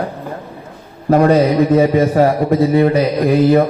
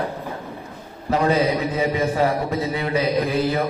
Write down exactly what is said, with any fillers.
നമ്മുടെ വിദ്യാഭ്യാസ ഉപജില്ലയുടെ A E O